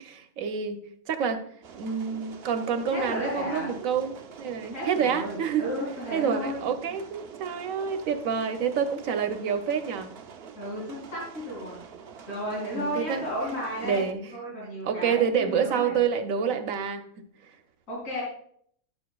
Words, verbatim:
Ê, chắc là ừm, còn còn câu nào nữa không? Nốt một câu. Hay là hết rồi á? Ừ, Hết rồi thôi. Ok. Trời ơi, tuyệt vời. Thế tôi cũng trả lời được nhiều phết nhở. Ừ, xuất sắc rồi. Rồi, thế thôi Thế nhé, tôi ôn bài đây. để Tôi còn nhiều Ok, cái. thế để bữa sau tôi lại đố lại bà. Ok.